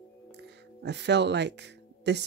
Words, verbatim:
I felt like this